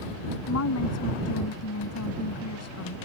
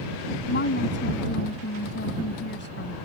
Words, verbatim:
Moments make one thing thousand years from